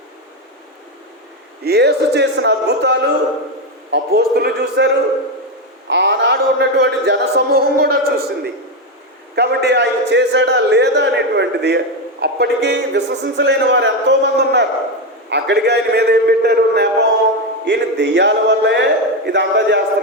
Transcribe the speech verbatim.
యేసు చేసిన అద్భుతాలు అపోస్తులు చూశారు, ఆనాడు ఉన్నటువంటి జన సమూహం కూడా చూసింది. కాబట్టి ఆయన చేశాడా లేదా అనేటువంటిది అప్పటికీ విశ్వసించలేని వారు ఎంతోమంది ఉన్నారు. అక్కడికి ఆయన మీద ఏం పెట్టారు? నేపం ఈయన దెయ్యాల వల్లే ఇదంతా చేస్తారు.